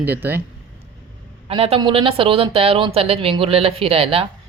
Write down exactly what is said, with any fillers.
देतोय. आणि आता मुलांना सर्वजण तयार होऊन चाललेत वेंगुर्ल्याला फिरायला.